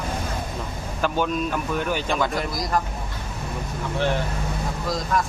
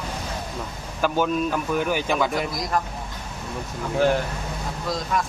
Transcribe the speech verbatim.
ตำบลอำเภอด้วยจังหวัดด้วยครับอำเภออำเภอท่า